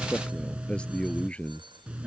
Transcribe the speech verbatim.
you know, as the illusion.